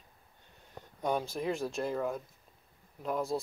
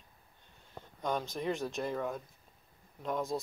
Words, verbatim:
Um, so here's the J-rod nozzle